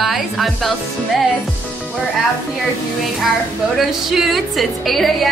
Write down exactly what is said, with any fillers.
Guys, I'm Belle Smith. We're out here doing our photo shoots. It's eight A M